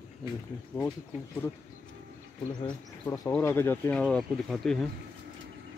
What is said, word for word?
देखिए बहुत ही खूबसूरत पुल है। थोड़ा सा और आगे जाते हैं और आपको दिखाते हैं।